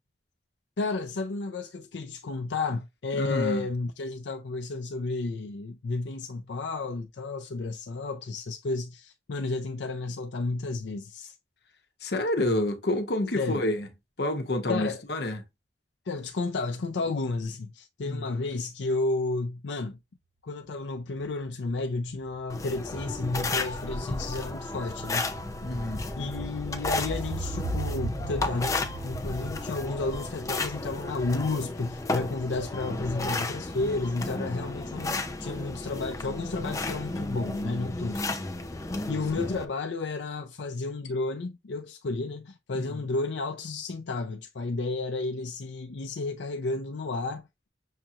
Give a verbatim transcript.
Cara, sabe um negócio que eu fiquei de te contar? É, Hum, que a gente tava conversando sobre viver em São Paulo e tal, sobre assaltos, essas coisas. Mano, já tentaram me assaltar muitas vezes. sério? Como, como que Sério. foi? Pode me contar uma Cara, história? eu vou te contar, vou te contar algumas, assim. Teve uma Hum, vez que eu, mano, quando eu tava no primeiro ano do ensino médio, eu tinha uma feira de ciências, no meu colégio de feira de ciências era muito forte, né? hum, E aí a gente, tipo, tanto eu, inclusive tinha alguns alunos que até apresentavam na U S P, eram convidados para apresentar em outras feiras, então era realmente um, tinha muitos trabalhos, tinha alguns trabalhos que eram muito bons, né? Não todos. E o meu sim. trabalho era fazer um drone, eu que escolhi, né? Fazer um Hum, drone autossustentável. Tipo, a ideia era ele se ir se recarregando no ar